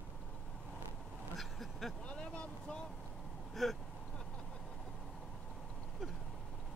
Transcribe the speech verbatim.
Ja, det var så.